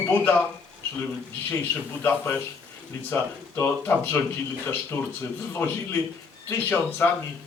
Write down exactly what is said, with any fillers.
Buda, czyli dzisiejszy Budapeszt, to tam rządzili też Turcy, wywozili tysiącami